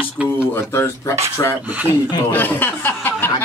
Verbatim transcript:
school a thirst trap bikini photo.